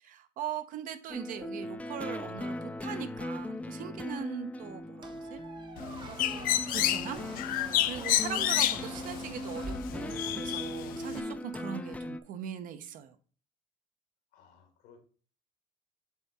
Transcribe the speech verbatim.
어 근데 또 인제 여기 로컬 언어를 못하니까 또 생기는 또 뭐라 그러지? 불편함? 그리고 사람들하고도 친해지기도 어렵고 그래서 사실 쪼끔 그런 게 좀 고민에 있어요. 아 그렇